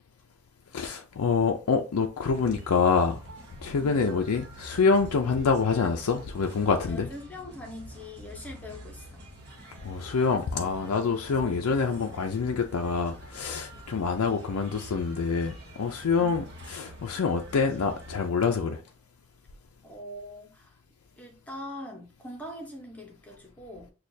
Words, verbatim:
어, 어, 너 그러고 보니까 최근에 뭐지? 수영 좀 한다고 하지 않았어? 저번에 본 거 같은데? 요즘 수영 다니지 열심히 배우고 있어. 어, 수영. 아, 나도 수영 예전에 한번 관심 생겼다가 좀 안 하고 그만뒀었는데, 어, 수영, 어, 수영 어때? 나 잘 몰라서 그래. 어, 일단 건강해지는 게 느껴지고